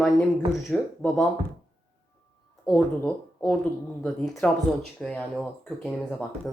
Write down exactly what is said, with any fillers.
Annem Gürcü, babam Ordulu. Ordulu da değil, Trabzon çıkıyor yani o kökenimize baktığınız